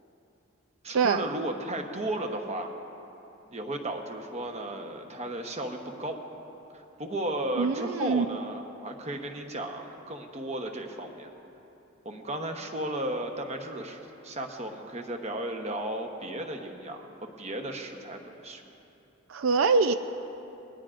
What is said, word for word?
吃的对，如果太多了的话，也会导致说呢，它的效率不高。不过之后嗯，呢，我还可以跟你讲更多的这方面。我们刚才说了蛋白质的事情，下次我们可以再聊一聊别的营养和别的食材怎么选。可以。